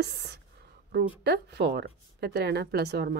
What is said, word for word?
root four എത്രയാണ് plus or